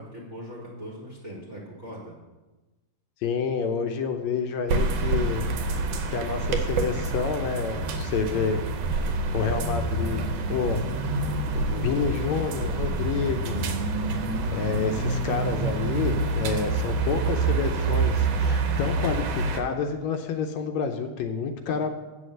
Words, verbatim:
Porque pô, joga todos nos tempos, né? Concorda? Sim, hoje eu vejo aí que, que a nossa seleção, né? Você vê o Real Madrid, pô, Vini Júnior, Rodrigo, é, esses caras aí, é, são poucas seleções tão qualificadas igual a seleção do Brasil. Tem muito cara